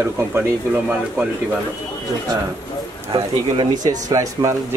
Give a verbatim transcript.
Company, এগুলো মালের quality ভালো। হ্যাঁ, এইগুলো নিচে স্লাইস মাল।